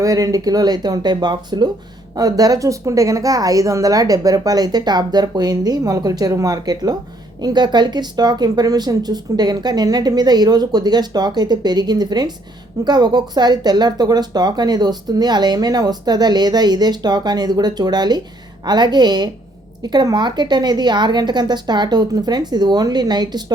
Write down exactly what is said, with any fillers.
ఇరవై రెండు కిలోలు అయితే ఉంటాయి బాక్సులు. ధర చూసుకుంటే కనుక ఐదు వందల డెబ్బై రూపాయలు అయితే టాప్ ధర పోయింది మొలకల చెరువు మార్కెట్లో. ఇంకా కలికిరి స్టాక్ ఇన్ఫర్మేషన్ చూసుకుంటే కనుక నిన్నటి మీద ఈరోజు కొద్దిగా స్టాక్ అయితే పెరిగింది ఫ్రెండ్స్. ఇంకా ఒక్కొక్కసారి తెల్లారితో కూడా స్టాక్ అనేది వస్తుంది, అలా ఏమైనా వస్తుందా లేదా ఇదే స్టాక్ అనేది కూడా చూడాలి. అలాగే ఇక్కడ మార్కెట్ అనేది ఆరు గంటకంతా స్టార్ట్ అవుతుంది ఫ్రెండ్స్. ఇది ఓన్లీ నైట్ స్టాక్.